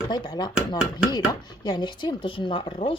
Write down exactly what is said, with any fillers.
طيب على نار مهيله، يعني حتى ينضج لنا الرز